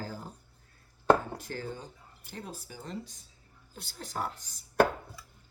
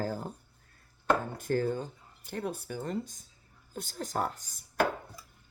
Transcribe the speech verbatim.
oil and two tablespoons of soy sauce.